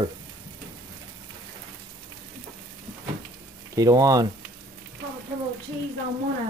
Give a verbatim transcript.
Keto on. Put a little cheese on one of them.